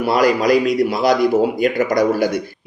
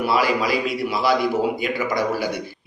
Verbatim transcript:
மாலை மலை மீது மகா தீபம் ஏற்றப்பட உள்ளது.